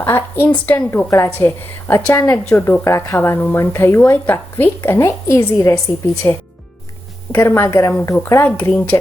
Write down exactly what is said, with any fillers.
આ ઇન્સ્ટન્ટ ઢોકળા છે. અચાનક જો ઢોકળા ખાવાનું મન થયું હોય તો આ ક્વિક અને ઇઝી રેસીપી છે. ગરમા ગરમ ઢોકળા ગ્રીન ચટણી